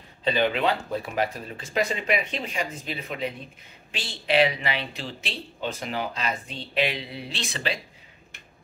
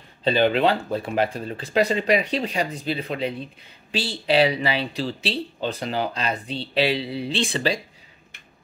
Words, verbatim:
Hello everyone, welcome back to the Lucas Pressor Repair. Here we have this beautiful Elite P L ninety-two T, also known as the Elizabeth